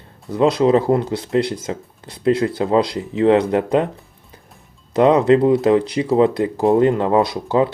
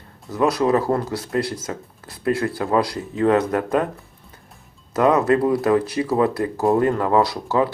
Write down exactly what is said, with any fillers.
З вашого рахунку спишуться, спишуться ваші ю ес ді ті, та ви будете очікувати, коли на вашу карту